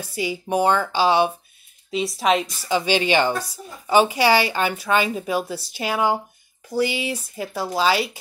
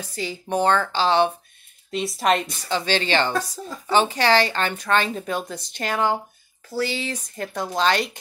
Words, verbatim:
see more of these types of videos. Okay, I'm trying to build this channel. Please hit the like